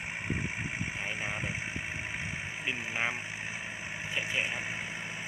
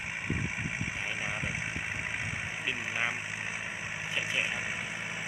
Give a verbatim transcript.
ไถนาแบบดินน้ำแฉะๆครับ